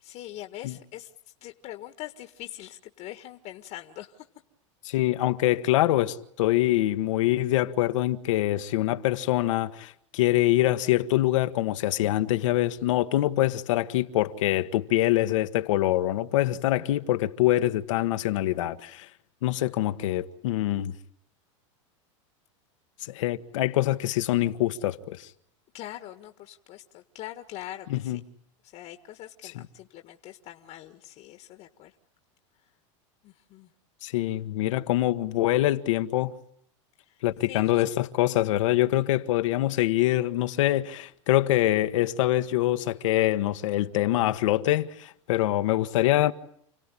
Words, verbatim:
Sí, ya ves, es di- preguntas difíciles que te dejan pensando. Sí, aunque claro, estoy muy de acuerdo en que si una persona quiere ir a cierto lugar como se hacía antes, ya ves, no, tú no puedes estar aquí porque tu piel es de este color, o no puedes estar aquí porque tú eres de tal nacionalidad. No sé, como que mm, eh, hay cosas que sí son injustas, pues. Claro, no, por supuesto. Claro, claro que Ujú. sí. O sea, hay cosas que no, Sí. simplemente están mal, sí, eso de acuerdo. Ujú. Sí, mira cómo vuela el tiempo Sí, platicando de estas cosas, ¿verdad? Yo creo que podríamos seguir, no sé, creo que esta vez yo saqué, no sé, el tema a flote, pero me gustaría